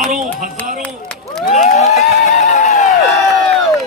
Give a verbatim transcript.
हजारों